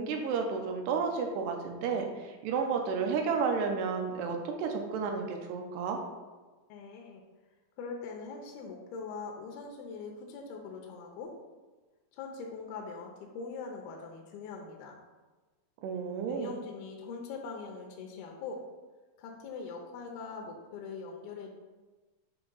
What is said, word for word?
동기부여도 좀 떨어질 것 같은데 이런 것들을 해결하려면 내가 어떻게 접근하는 게 좋을까? 그럴 때는 핵심 목표와 우선순위를 구체적으로 정하고 전 직원과 명확히 공유하는 과정이 중요합니다. 어. 운영진이 전체 방향을 제시하고 각 팀의 역할과 목표를 연결해